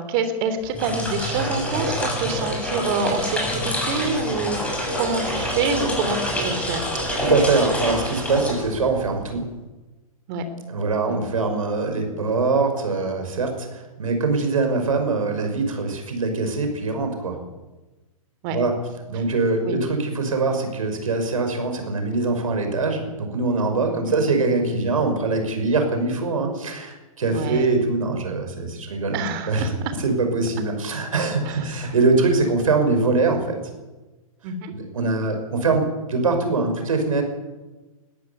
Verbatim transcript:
Qu'est-ce est-ce que tu as mis des choses en place pour te sentir, heu, en sécurité ou comment tu fais ou comment tu gères? Tout à fait, hein. Alors ce qui se passe, c'est que ce soir, on ferme tout. Ouais. Voilà, on ferme, heu, les portes, heu, certes, mais comme je disais à ma femme, heu, la vitre, il suffit de la casser puis ils rentrent, quoi. Ouais. Voilà, donc heu, le Oui. truc qu'il faut savoir, c'est que ce qui est assez rassurant, c'est qu'on a mis les enfants à l'étage, donc nous, on est en bas, comme ça, s'il y a quelqu'un qui vient, on pourra l'accueillir comme il faut, hein. Café et Ouais. tout, non, je c'est c'est je rigole, mais c'est pas c'est pas possible. Et le truc, c'est qu'on ferme les volets, en fait. Mmh mh. On a on ferme de partout, hein, toutes les fenêtres,